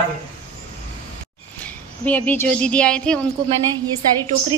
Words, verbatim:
अभी अभी जो दीदी आए थे उनको मैंने ये सारी टोकरी